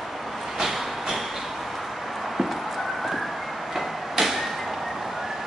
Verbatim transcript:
(no speech)